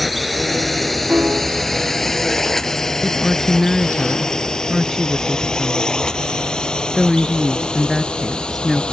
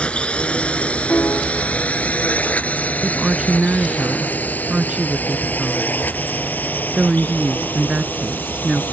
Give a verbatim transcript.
If Archie married her, Archie would be the father. Though indeed, in that case, no